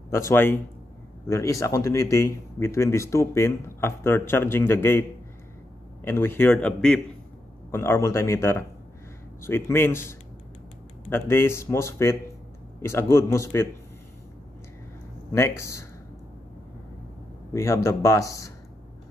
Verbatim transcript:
That's why there is a continuity between these two pins after charging the gate, and we heard a beep on our multimeter. So it means that this MOSFET is a good MOSFET. Next, we have the bus.